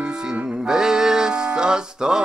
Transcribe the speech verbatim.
in Westerstad.